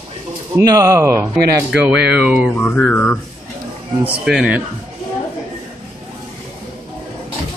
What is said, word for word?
No! I'm gonna have to go way over here and spin it.